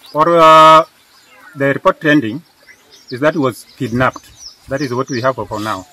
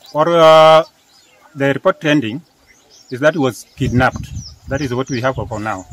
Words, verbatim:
Or uh, the report trending is that he was kidnapped. That is what we have for now.